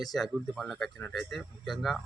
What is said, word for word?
చేసి అభివృద్ధి పనులకు వచ్చినట్టయితే ముఖ్యంగా